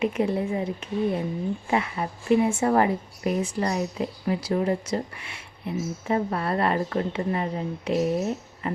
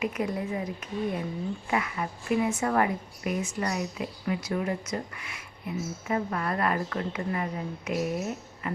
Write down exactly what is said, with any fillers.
ఇంటికి వెళ్ళేసరికి ఎంత హ్యాపీనెస్ వాడి ఫేస్లో అయితే మీరు చూడొచ్చు. ఎంత బాగా ఆడుకుంటున్నాడంటే